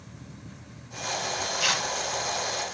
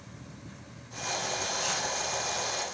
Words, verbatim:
(no speech)